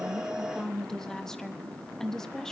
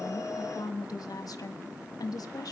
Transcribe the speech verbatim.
upon the disaster, and especially